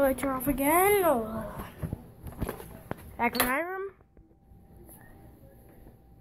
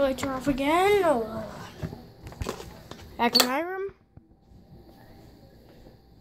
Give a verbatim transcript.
Lights are off again. Oh. Back in my room.